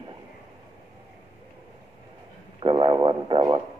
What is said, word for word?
kelawan tawakal